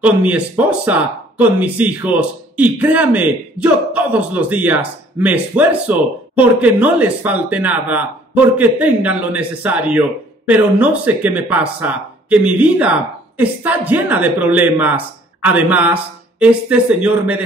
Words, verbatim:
con mi esposa, con mis hijos. Y créame, yo todos los días me esfuerzo porque no les falte nada, porque tengan lo necesario. Pero no sé qué me pasa, que mi vida está llena de problemas. Además, este señor me